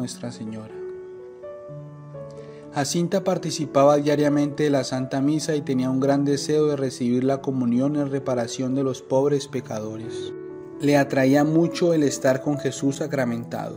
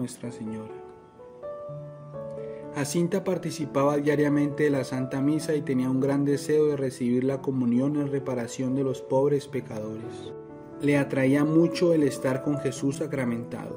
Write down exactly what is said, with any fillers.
Nuestra Señora. Jacinta participaba diariamente de la Santa Misa y tenía un gran deseo de recibir la comunión en reparación de los pobres pecadores. Le atraía mucho el estar con Jesús sacramentado.